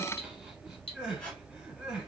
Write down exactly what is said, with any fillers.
(no speech)